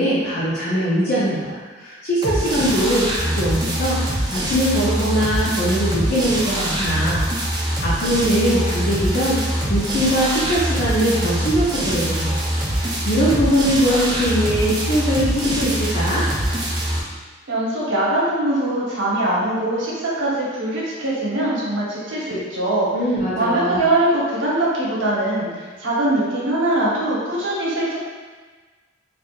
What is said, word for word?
바로 잠을 유지합니다. 식사 시간도 가져오면서 아침에 더우거나 저녁을 늦게 먹는 것 같으나 앞으로는 가족이든 루틴과 식사 시간을 더 신경 써줘야죠. 이런 부분을 도와주기 위해 최선을 쓰실 수 있을까? 연속 야간 근무로 잠이 안 오고 식사까지 불규칙해지면 정말 지칠 수 있죠. 응, 완벽하게 맞아. 하려고 부담 갖기보다는 작은 루틴 하나라도 꾸준히 실천